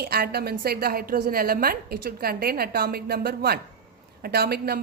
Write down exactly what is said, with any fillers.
atom inside the hydrogen element, it should contain atomic number one. Atomic number